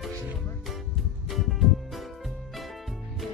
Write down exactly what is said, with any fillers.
(no speech)